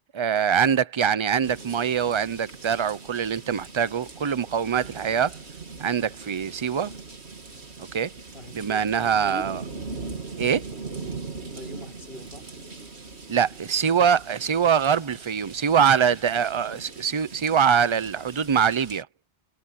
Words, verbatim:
آآ عندك يعني عندك مَيّة وعندك زرع وكل اللي أنت محتاجه، كل مقومات الحياة عندك في سيوة، أوكي، صحيح. بما إنها إيه؟ الفيوم واحد سيوة صح؟ لأ، سيوة سيوة غرب الفيوم، سيوة على د آآ س سيو سيوة على الحدود مع ليبيا.